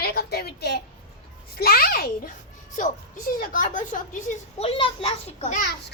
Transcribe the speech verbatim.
helicopter with a slide. So this is a cardboard truck. This is full of plastic cups.